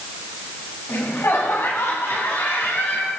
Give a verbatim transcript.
(no speech)